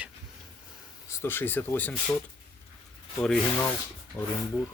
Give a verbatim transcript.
сто шістдесят вісімсот. Оригінал, Оренбург.